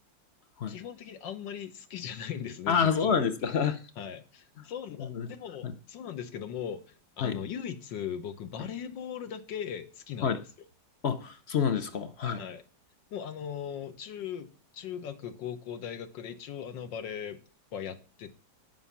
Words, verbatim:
基本的にあんまり好きじゃないんですね。ああ、そうなんですか。はい。そうな、でも、はい。そうなんですけども、あの、はい。唯一僕、バレーボールだけ好きなはい。んですよ。あ、そうなんですか。はい。はい。もう、あの、中、中学、高校、大学で一応、あの、バレーはやって